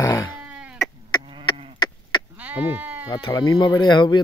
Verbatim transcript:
Vamos, hasta la misma vereda.